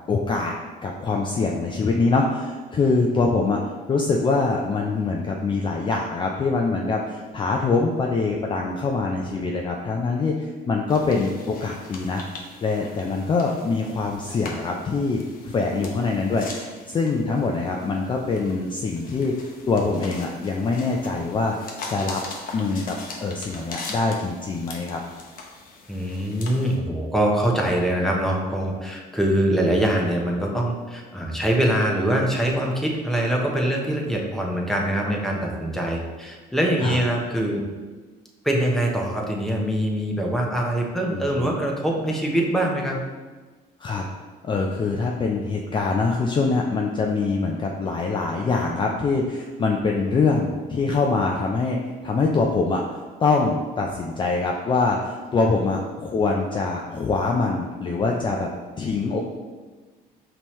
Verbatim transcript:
โอกาสกับความเสี่ยงในชีวิตนี้เนาะคือตัวผมอะรู้สึกว่ามันเหมือนกับมีหลายอย่างครับที่มันเหมือนกับถาโถมประเดประดังเข้ามาในชีวิตเลยครับทั้งนั้นที่มันก็เป็นโอกาสดีนะแต่มันก็มีความเสี่ยงครับที่แฝงอยู่ข้างในนั้นด้วยซึ่งทั้งหมดนะครับมันก็เป็นสิ่งที่ตัวผมเองอะยังไม่แน่ใจว่าจะรับมือกับเออสิ่งนี้ได้จริงๆไหมครับอืมโอ้ก็เข้าใจเลยนะครับเนาะก็คือหลายๆอย่างเนี่ยมันก็ต้องอ่าใช้เวลาหรือว่าใช้ความคิดอะไรแล้วก็เป็นเรื่องที่ละเอียดอ่อนเหมือนกันนะครับในการตัดสินใจแล้วอย่างนี้ครับคือเป็นยังไงต่อครับทีนี้มีมีแบบว่าอะไรเพิ่มเติมหรือว่ากระทบในชีวิตบ้างไหมครับครับเออคือถ้าเป็นเหตุการณ์นะคือช่วงนี้มันจะมีเหมือนกับหลายๆอย่างครับที่มันเป็นเรื่องที่เข้ามาทำให้ทำให้ตัวผมอ่ะต้องตัดสินใจครับว่าตัวผมอ่ะควรจะคว้ามันหรือว่าจะแบบทิ้ง